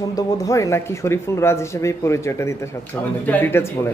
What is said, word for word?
বন্ধ বোধ হয় নাকি শরীফুল রাজ হিসেবে পরিচয়টা দিতে চাচ্ছেন, ডিটেইলস বলেন।